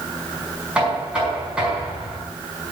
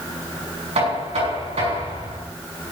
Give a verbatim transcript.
(no speech)